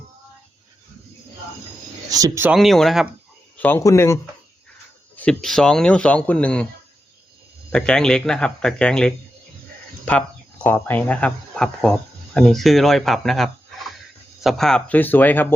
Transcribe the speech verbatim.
สิบสองนิ้วนะครับสองคูณหนึ่งสิบสองนิ้วสองคูณหนึ่งตะแกรงเหล็กนะครับตะแกรงเหล็กพับขอบให้นะครับพับขอบอันนี้คือรอยพับนะครับสภาพสวยๆครับ